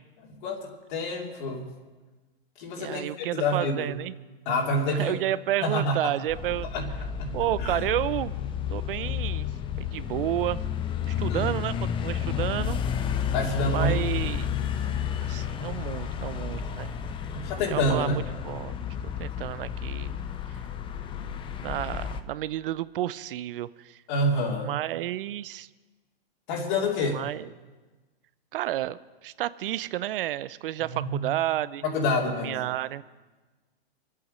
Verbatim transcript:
Quanto tempo? O que você E tem aí, o que feito anda da fazendo, vida? hein? Ah, perguntei Eu já ia mesmo. perguntar, já ia perguntar. Pô, cara, eu tô bem, bem de boa, estudando, né? Continuo estudando, Tá estudando muito? mas não muito, não muito, né? Tá Tem uma tentando, muito né? forte. Estou tentando aqui na, na medida do possível. Aham. Mas, Tá estudando o quê? mas, cara, estatística, né? As coisas da faculdade, Faculdade minha mesmo. área.